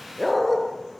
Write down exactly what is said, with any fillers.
(no speech)